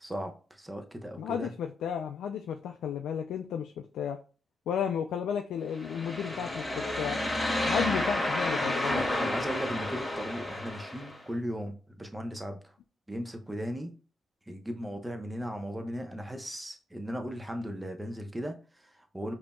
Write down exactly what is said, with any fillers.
صعب سواء كده او محدش كده. مرتاح، محدش مرتاح، خلي بالك انت مش مرتاح، ولا وخلي بالك ال- ال- المدير بتاعك مش مرتاح، محدش مرتاح في شغله، خلي بالك. انا عايز اقول لك ان طول الطريق احنا ماشيين كل يوم الباشمهندس عبده بيمسك وداني، يجيب مواضيع من هنا على مواضيع من هنا، انا حاسس ان انا اقول الحمد لله بنزل كده واقول